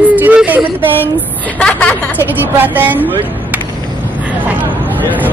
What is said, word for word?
Do the thing with the bangs. Take a deep breath in. Okay.